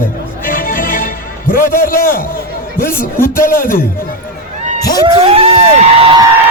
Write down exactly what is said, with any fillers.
Birodarlar, biz uddaladik.